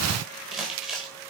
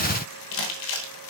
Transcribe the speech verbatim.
(no speech)